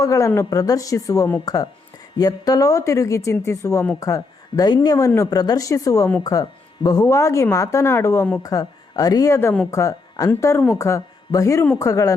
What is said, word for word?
ಗಳನ್ನು ಪ್ರದರ್ಶಿಸುವ ಮುಖ, ಎತ್ತಲೋ ತಿರುಗಿ ಚಿಂತಿಸುವ ಮುಖ, ದೈನ್ಯವನ್ನು ಪ್ರದರ್ಶಿಸುವ ಮುಖ, ಬಹುವಾಗಿ ಮಾತನಾಡುವ ಮುಖ, ಅರಿಯದ ಮುಖ, ಅಂತರ್ಮುಖ, ಬಹಿರ್ಮುಖಗಳನ್ನು